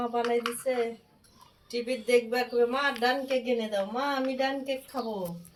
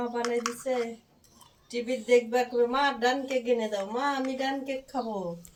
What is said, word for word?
বানাই দিছে টিভি দেখবা কবে মা ডান কেক এনে দাও মা আমি ডান কেক খাবো